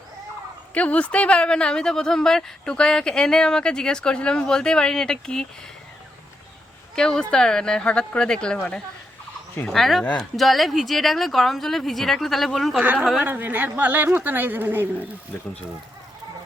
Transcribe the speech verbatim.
কেউ বুঝতেই পারবে না। আমি তো প্রথমবার টুকাইয়াকে এনে আমাকে জিজ্ঞেস করছিলাম, আমি বলতেই পারিনি এটা কি, কেউ বুঝতে পারবে না হঠাৎ করে দেখলে পরে। আরো জলে ভিজিয়ে রাখলে, গরম জলে ভিজিয়ে রাখলে তাহলে বলুন কতটা হবে? বলের মতন হয়ে যাবে না। দেখুন শুধু